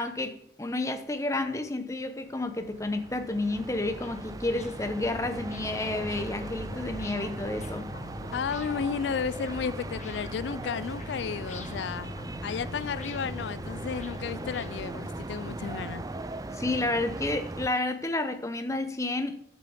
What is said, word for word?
aunque uno ya esté grande, siento yo que como que te conecta a tu niña interior y como que quieres hacer guerras de nieve y angelitos de nieve y todo eso. Ah, me imagino, debe ser muy espectacular. Yo nunca, nunca he ido, o sea, allá tan arriba no, entonces nunca he visto la nieve, porque sí tengo muchas ganas. Sí, la verdad que la verdad te la recomiendo al cien.